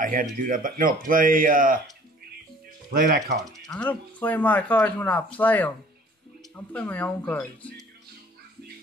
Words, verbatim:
I had to do that, but no, play, uh, play that card. I don't play my cards when I play them. I'm playing my own cards.